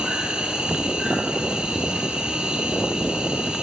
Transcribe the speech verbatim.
(no speech)